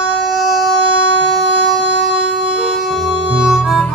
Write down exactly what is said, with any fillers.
(no speech)